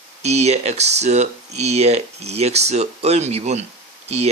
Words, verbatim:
이의 x, 이의 이엑스의 미분, 이의